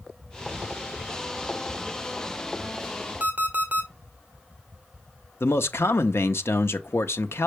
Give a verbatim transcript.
The most common vein stones are quartz and calcite.